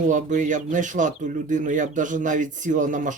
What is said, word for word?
аби я б знайшла ту людину, я б навіть навіть сіла на машину.